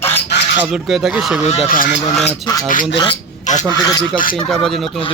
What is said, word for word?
Upload করে থাকি সেগুলো দেখা আমন্ত্রণ জানাচ্ছি। আর বন্ধুরা এখন থেকে বিকাল তিনটা বাজে নতুন